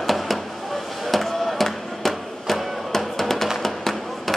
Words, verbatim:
(no speech)